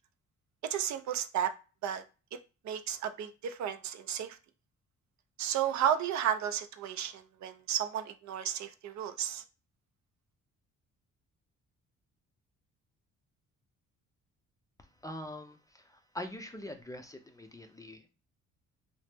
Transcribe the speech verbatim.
It's a simple step, but it makes a big difference in safety. So, how do you handle situation when someone ignores safety rules? Um, I usually address it immediately